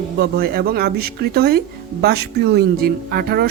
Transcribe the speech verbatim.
উদ্ভব হয় এবং আবিষ্কৃত হয় বাষ্পীয় ইঞ্জিন। আঠারোশো